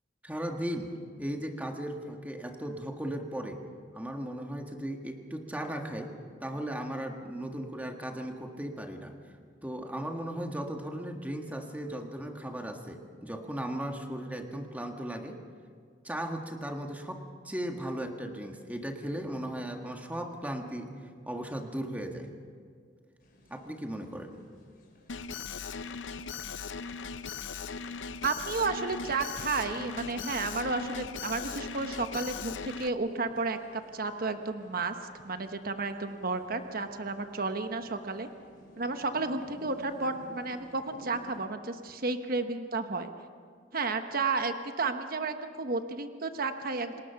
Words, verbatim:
সারাদিন এই যে কাজের ফাঁকে এত ধকলের পরে আমার মনে হয় যদি একটু চা না খাই তাহলে আমার আর নতুন করে আর কাজ আমি করতেই পারি না। তো আমার মনে হয় যত ধরনের ড্রিঙ্কস আছে, যত ধরনের খাবার আছে, যখন আমার শরীর একদম ক্লান্ত লাগে, চা হচ্ছে তার মধ্যে সবচেয়ে ভালো একটা ড্রিঙ্কস। এটা খেলে মনে হয় আর আমার সব ক্লান্তি, অবসাদ দূর হয়ে যায়। আপনি কি মনে করেন? আমিও আসলে চা খাই। মানে হ্যাঁ, আমারও আসলে আমার বিশেষ করে সকালে ঘুম থেকে ওঠার পরে এক কাপ চা তো একদম মাস্ট, মানে যেটা আমার একদম দরকার। চা ছাড়া আমার চলেই না সকালে। মানে আমার সকালে ঘুম থেকে ওঠার পর মানে আমি কখন চা খাবো, আমার জাস্ট সেই ক্রেভিংটা হয়। হ্যাঁ, আর চা এক- কিন্তু আমি যে আবার একদম খুব অতিরিক্ত চা খাই একদম